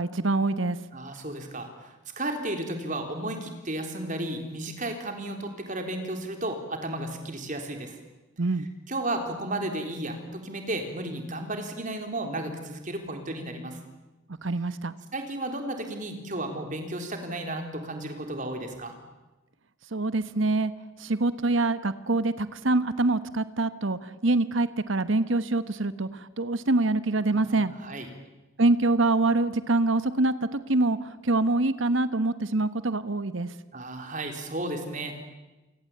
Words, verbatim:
一番多いです。ああ、そうですか。疲れているときは思い切って休んだり、短い仮眠を取ってから勉強すると頭がすっきりしやすいです。うん。今日はここまででいいやと決めて無理に頑張りすぎないのも長く続けるポイントになります。わかりました。最近はどんな時に今日はもう勉強したくないなと感じることが多いですか？そうですね。仕事や学校でたくさん頭を使った後、家に帰ってから勉強しようとすると、どうしてもやる気が出ません。はい。勉強が終わる時間が遅くなった時も、今日はもういいかなと思ってしまうことが多いです。あーはい、そうですね。